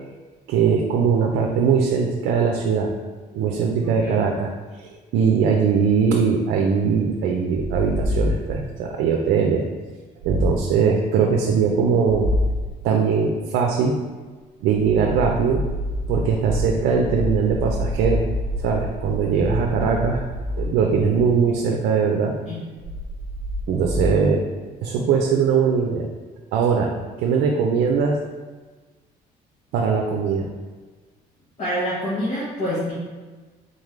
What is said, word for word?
que es como una parte muy céntrica de la ciudad, muy céntrica de Caracas. Y allí hay, hay habitaciones, pues, hay hoteles. Entonces creo que sería como también fácil de llegar rápido porque está cerca del terminal de pasajeros, ¿sabes? Cuando llegas a Caracas lo tienes muy muy cerca de verdad. Entonces eso puede ser una buena idea. Ahora, ¿qué me recomiendas para la comida? Para la comida, pues mira,